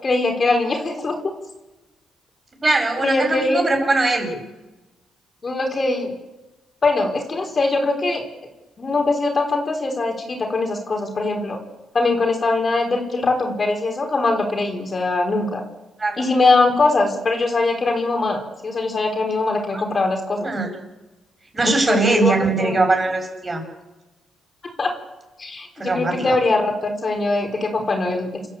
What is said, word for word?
creía que era el niño Jesús. Claro, bueno, acá el domingo, pero es Papá Noel. Ok. Bueno, es que no sé, yo creo que nunca he sido tan fantasiosa de chiquita con esas cosas, por ejemplo. También con esta vaina del, del ratón Pérez y eso, jamás lo creí, o sea, nunca. Y sí me daban cosas, pero yo sabía que era mi mamá, ¿sí? O sea, yo sabía que era mi mamá la que me compraba las cosas. Ah, no, yo lloré el día que me enteré que Papá Noel no existía. Fue Yo creo que se traumático. habría roto el sueño de, de que Papá Noel es-